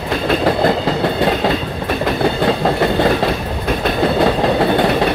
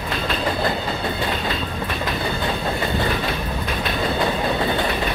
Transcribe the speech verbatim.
(no speech)